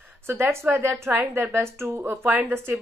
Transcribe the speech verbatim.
So that's why they are trying their best to uh, find the stability